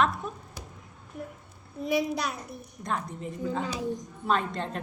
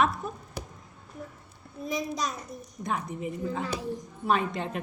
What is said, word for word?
आपको? दादी दादी वेरी गुड। माई प्यार करती